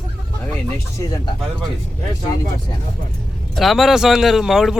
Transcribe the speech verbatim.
next season Ramarao స్వామి గారు మామిడి